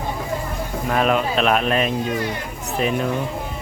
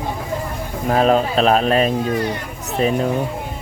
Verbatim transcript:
มาเลาะตลาดแรงอยู่เซนู